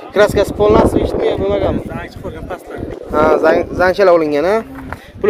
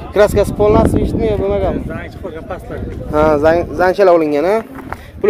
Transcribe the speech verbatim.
Kraskasi polnasi eshitmayapti bunaqami? Ha, zangchalar olingan, ha.